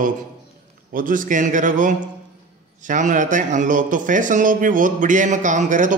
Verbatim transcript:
वो जो स्कैन करोगे सामने रहता है अनलॉक। तो फेस अनलॉक भी बहुत बढ़िया है, मैं काम करे तो